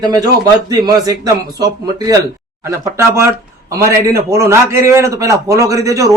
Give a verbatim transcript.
તમે જો બધી મસ્ત એકદમ સોફ્ટ મટીરિયલ અને ફટાફટ અમારી આઈડી ને ફોલો ના કરી હોય ને તો પેલા ફોલો કરી દેજો।